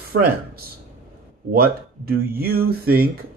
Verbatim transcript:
friends. What do you think